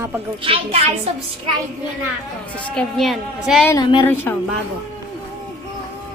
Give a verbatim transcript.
Hi guys, subscribe nyo na ako. Subscribe yan. Kasi ayun na, meron siya bago.